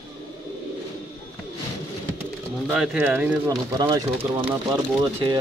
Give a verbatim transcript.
मुंडा इत्थे है नहीं, ने तुहानूं परां दा शो करवाना, पर बहुत अच्छे